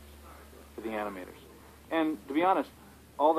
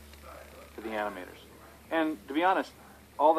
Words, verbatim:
to the animators. And to be honest, all